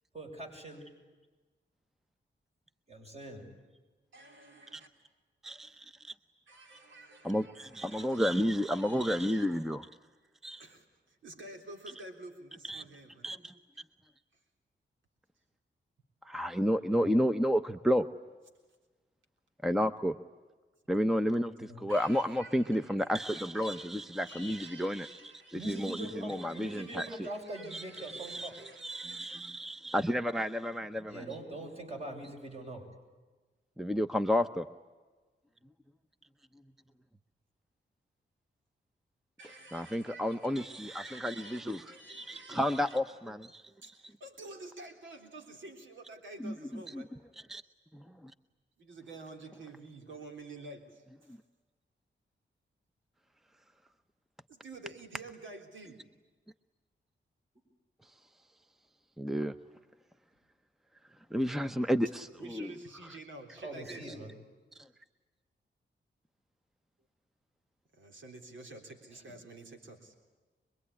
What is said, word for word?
Put a caption. You know what I'm saying? I'm gonna I'm gonna go get music. I'm gonna go get music video. This guy is my first guy blow from this one here, man. Ah, you know, you know, you know, you know what could blow? Hey, Narco. Let me know. Let me know if this could work. I'm not. I'm not thinking it from the aspect of blowing, because this is like a music video, innit? This is more. This is more my vision type shit. Actually, never mind. Never mind. Never mind. Yeah, don't don't think about a music video now. The video comes after. Nah, I think honestly, I think I need visuals. Turn that off, man. Let's do what this guy does. He does the same shit what that guy does as well, man. Videos are getting one hundred K views, he's got one million likes. Let's do what the E D M guys do. Yeah. Let me try some edits. We show this to C J now. Shit like this, man. Uh, send it to you. What's your TikTok? This guy has many TikToks.